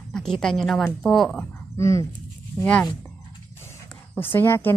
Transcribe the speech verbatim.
Nakita nyo naman po. Mm, yan. Gusto niya, kin